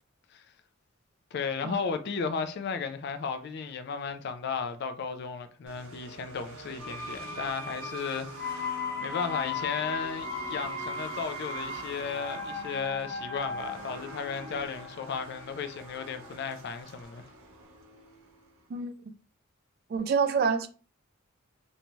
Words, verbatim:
对，然后我弟的话，现在感觉还好，毕竟也慢慢长大了，到高中了，可能比以前懂事一点点，但还是没办法，以前养成了造就的一些一些习惯吧，导致他跟家里人说话可能都会显得有点不耐烦什么的。嗯，你这个说来